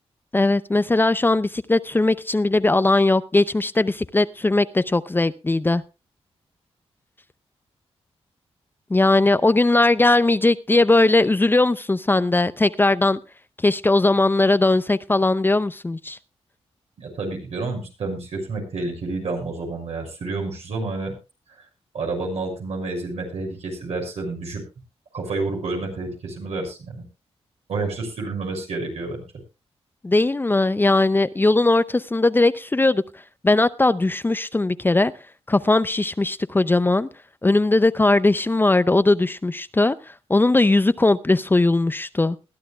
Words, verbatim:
Evet, mesela şu an bisiklet sürmek için bile bir alan yok. Geçmişte bisiklet sürmek de çok zevkliydi. Yani o günler gelmeyecek diye böyle üzülüyor musun sen de? Tekrardan keşke o zamanlara dönsek falan diyor musun hiç? Ya tabii ki diyorum ama cidden bisiklet sürmek tehlikeliydi ama o zaman da yani sürüyormuşuz ama hani arabanın altında mı ezilme tehlikesi dersin, düşüp kafayı vurup ölme tehlikesi mi dersin yani. O yaşta sürülmemesi gerekiyor bence. Değil mi? Yani yolun ortasında direkt sürüyorduk. Ben hatta düşmüştüm bir kere. Kafam şişmişti kocaman. Önümde de kardeşim vardı. O da düşmüştü. Onun da yüzü komple soyulmuştu.